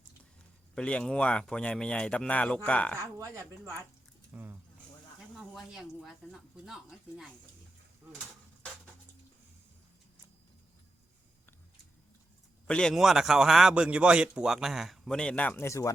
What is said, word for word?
ไปเลี้ยงงัวพ่อใหญ่แม่ใหญ่ดำนาโลกะหัวอย่าเป็นหวัดอืมแค่มาหัวเฮียงหัวแต่เนาะผู้น้องก็สิใหญ่ไปเลี้ยงงัวน่ะเขาหาเบิ่งอยู่บ่เฮ็ดปวกนะฮะบ่ได้เฮ็ดน้ำในสวน